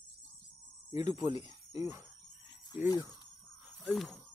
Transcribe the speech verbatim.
ഇടുപ്പൊലി. അയ്യോ അയ്യോ അയ്യോ